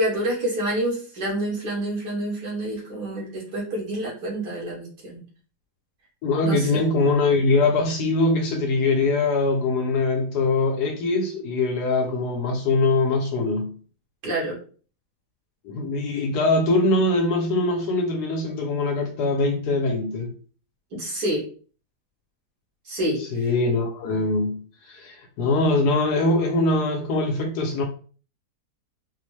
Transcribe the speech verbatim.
criaturas que se van inflando, inflando, inflando, inflando y es como que después perdí la cuenta de la cuestión. Bueno, No que sé. tienen como una habilidad pasiva que se triggería como en un evento X y le da como más uno, más uno. Claro. Y, y cada turno es más uno, más uno y termina siendo como una carta veinte veinte. Sí, sí. Sí, no. eh, no, no, es, es una, es como el efecto Snow.